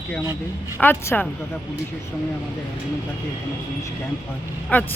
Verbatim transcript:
আমাদের আচ্ছা কলকাতা পুলিশের সঙ্গে আমাদের অ্যারেঞ্জমেন্ট আছে, এখানে পুলিশ ক্যাম্প হয়। আচ্ছা